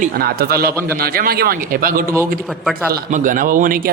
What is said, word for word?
आणि आता चाललो आपण गणाच्या मागे मागे. हे पा गटू भाऊ किती फटफट चालला. मग गणा भाऊ म्हणे की